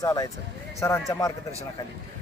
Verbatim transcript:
चालायचं सरांच्या मार्गदर्शनाखाली.